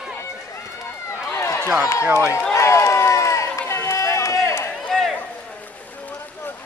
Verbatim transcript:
Good job, Kelly.